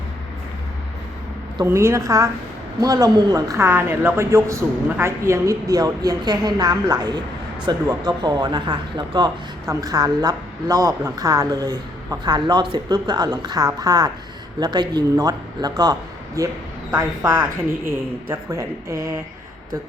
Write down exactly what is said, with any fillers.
ตรงนี้นะคะเมื่อเรามุงหลังคาเนี่ยเราก็ยกสูงนะคะเอียงนิดเดียวเอียงแค่ให้น้ำไหลสะดวกก็พอนะคะแล้วก็ทำคานรับรอบหลังคาเลยพอคานรอบเสร็จปุ๊บก็เอาหลังคาพาดแล้วก็ยิงน็อตแล้วก็เย็บใต้ฝ้าแค่นี้เองจะแขวนแอร์จะ